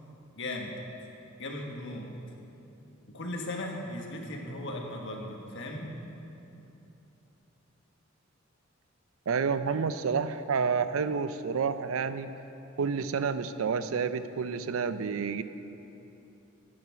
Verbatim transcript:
جامد، جامد موت. وكل سنه بيثبت لي ان هو اجمد واجمد، فاهم؟ ايوه، محمد صلاح حلو الصراحه يعني. كل سنه مستواه ثابت، كل سنه بيجيب